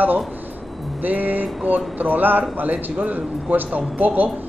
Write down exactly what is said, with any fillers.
de controlar, ¿vale, chicos? Cuesta un poco,